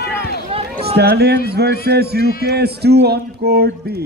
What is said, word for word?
Stallions versus U K S two on court B.